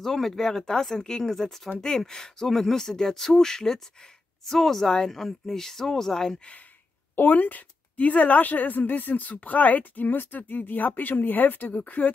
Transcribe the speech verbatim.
Somit wäre das entgegengesetzt von dem. Somit müsste der Zuschlitz so sein und nicht so sein. Und diese Lasche ist ein bisschen zu breit. Die müsste, die, die habe ich um die Hälfte gekürzt.